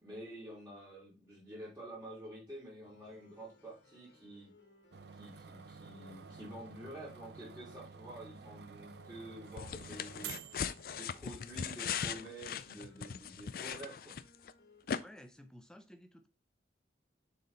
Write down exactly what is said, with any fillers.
Mais il y en a, je dirais pas la majorité, mais il y en a une grande partie qui, qui, qui, qui vendent du rêve en quelque sorte. Tu vois, ils font que vendre des, des, des produits, des promesses, des, des, des faux rêves, quoi. Ouais, c'est pour ça que je t'ai dit tout